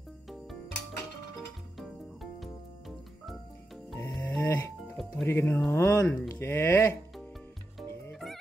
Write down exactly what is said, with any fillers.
네, 도토리는 이게